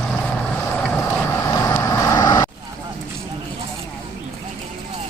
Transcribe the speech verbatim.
(no speech)